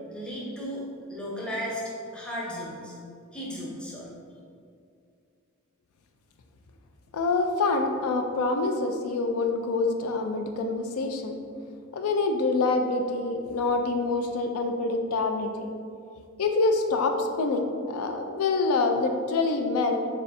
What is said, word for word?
lead to localized hard zones, heat zones, sorry. Uh, fun uh, promises you won't ghost uh, mid conversation. We need reliability, not emotional unpredictability. If you stop spinning, uh, we'll uh, literally melt